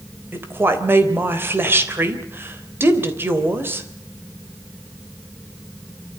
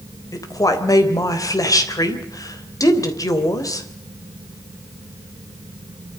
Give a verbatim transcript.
It quite made my flesh creep, didn't it yours?